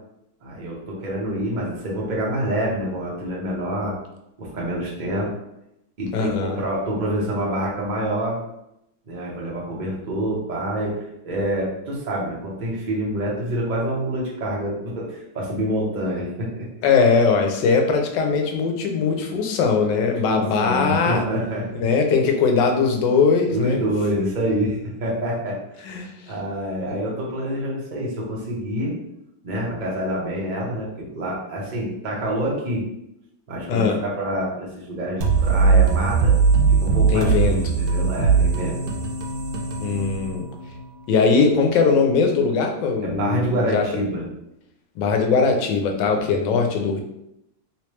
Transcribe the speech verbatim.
Aí eu tô querendo ir, mas assim, eu vou pegar mais leve, né? Vou- A trilha é menor, vou ficar menos tempo. E, e vou Aham. pra, tô providenciando uma barraca maior, né? Aí vou levar cobertor, pai. É, tu sabe, né? Quando tem filho e mulher, tu vira quase uma mula de carga pra subir montanha. É, ó, isso aí é praticamente multi, multifunção, né? Multifunção. Babá, né? Tem que cuidar dos dois, Dos né? dois, isso aí. Ai, aí eu tô planejando isso aí. Se eu conseguir, né, agasalhar bem ela, né? Porque lá, assim, tá calor aqui. Mas quando a gente Ah, vai pra, pra esses lugares de praia, mata, fica um pouco tem mais frio, vento. entendeu? É, tem vento. Hum. E aí, como que era o nome mesmo do lugar? É Barra de Já... Guaratiba. Barra de Guaratiba, tá? O que? Norte do